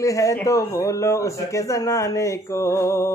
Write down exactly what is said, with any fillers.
है तो बोलो उसके जनाने को।